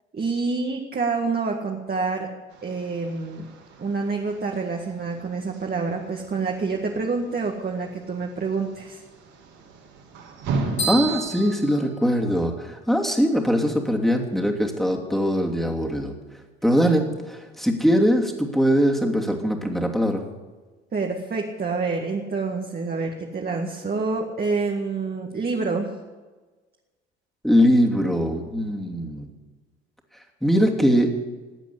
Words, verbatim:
y cada uno va a contar em, una anécdota relacionada con esa palabra, pues con la que yo te pregunte o con la que tú me preguntes. Ah, sí, sí lo recuerdo. Ah, sí, me parece súper bien. Mira que he estado todo el día aburrido. Pero dale, si quieres, tú puedes empezar con la primera palabra. Perfecto, a ver, entonces, a ver, ¿qué te lanzó? Em, libro. Libro. Mm. Mira que